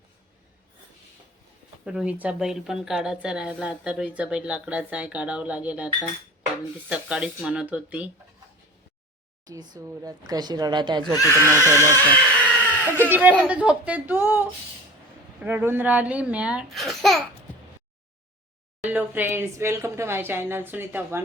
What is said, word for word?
रुहीचा बैल पण काढायचा राहिला. आता रुहीचा बैल लाकडाचा आहे, काढावं लागेल आता, कारण ती सकाळीच म्हणत होती की सुरत कशी रडत आहे, झोपेतून उठवलं. किती वेळ म्हणते झोपते तू, रडून राहिली मॅ. Hello friends, welcome to my channel Sunita one.